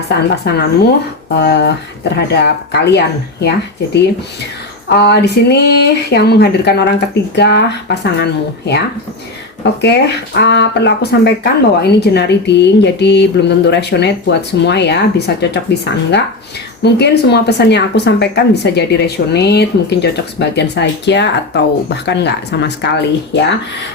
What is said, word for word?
pasangan-pasanganmu uh, terhadap kalian ya. Jadi uh, di sini yang menghadirkan orang ketiga pasanganmu ya. Oke, uh, perlu aku sampaikan bahwa ini general reading, jadi belum tentu resonate buat semua ya, bisa cocok bisa enggak. Mungkin semua pesan yang aku sampaikan bisa jadi resonate, mungkin cocok sebagian saja atau bahkan enggak sama sekali ya.